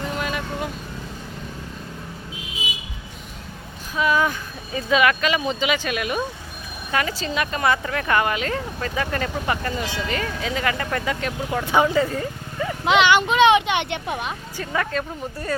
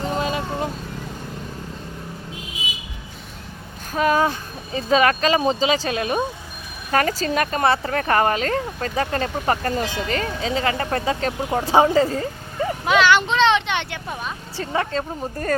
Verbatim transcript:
మనకు ఇద్దరు అక్కల ముద్దుల చెల్లెలు, కానీ చిన్నక్క మాత్రమే కావాలి. పెద్దక్కని ఎప్పుడు పక్కనే వస్తుంది, ఎందుకంటే పెద్దక్క ఎప్పుడు కొడతా ఉంటుంది. చెప్పవా? చిన్నక్క ఎప్పుడు ముద్దు